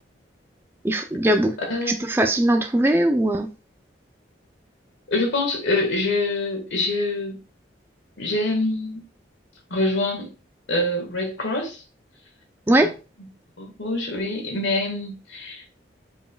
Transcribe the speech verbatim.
Il faut- il y a beaucoup, Euh, tu peux facilement trouver ou euh, je pense que je, je, j'aime rejoindre euh, Red Cross, Ouais? Rouge, oui, mais